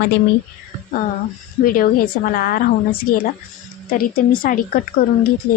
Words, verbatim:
मध्ये मी व्हिडिओ घ्यायचं मला राहूनच गेला. तर इथे मी साडी कट करून घेतली.